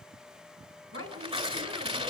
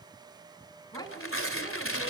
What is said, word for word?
Right.